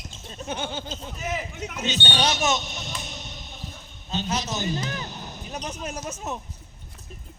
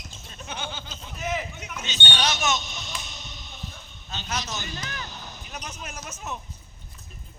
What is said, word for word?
Isara po. Ang hatol. Ilabas mo, ilabas mo.